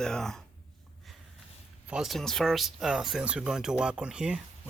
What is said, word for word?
Uh, first things first, uh, things we're going to work on here,